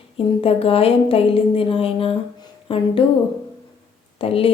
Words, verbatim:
ఇంత గాయం తగిలింది నాయనా అంటూ తల్లి